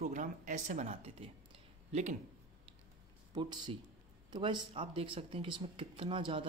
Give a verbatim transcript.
programme ऐसे बनाते थे, लेकिन पुट सी, तो गाइस आप देख सकते हैं कि इसमें कितना ज़्यादा